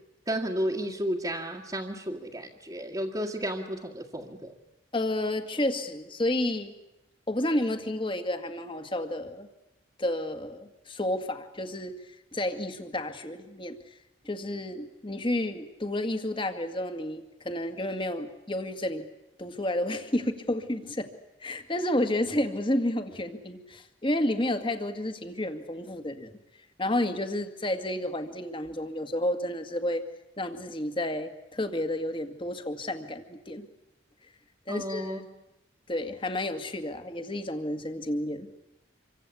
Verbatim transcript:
跟很多艺术家相处的感觉，有各式各样不同的风格。呃，确实，所以我不知道你有没有听过一个还蛮好笑的的说法，就是在艺术大学里面，就是你去读了艺术大学之后，你可能永远没有忧郁症，你读出来都会有忧郁症。但是我觉得这也不是没有原因，因为里面有太多就是情绪很丰富的人，然后你就是在这一个环境当中，有时候真的是会让自己在特别的有点多愁善感一点。但是、嗯、对，还蛮有趣的啦，也是一种人生经验。